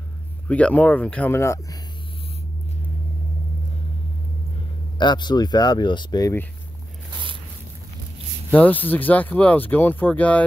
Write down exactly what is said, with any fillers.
We got more of them coming up. Absolutely fabulous, baby. Now this is exactly what I was going for, guys.